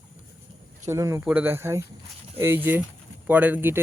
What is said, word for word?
চলুন উপরে দেখাই। এই যে পরের গিটে